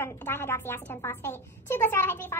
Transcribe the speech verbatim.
from dihydroxyacetone phosphate to glyceraldehyde three